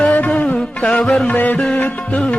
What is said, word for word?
കവർന്നെടുത്തു